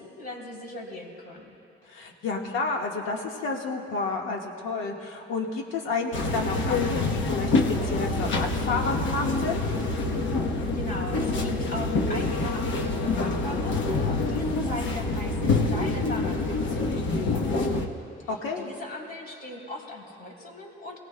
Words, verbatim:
wenn Sie sicher gehen können. Ja klar, also das ist ja super, also toll. Und gibt es eigentlich dann auch Punkte, die vielleicht speziell für Radfahrer gemacht sind? Genau, es gibt auch einige Ampeln, auf dieser Seite der meisten kleine Fahrradwege. Okay. Diese Ampeln stehen oft an Kreuzungen und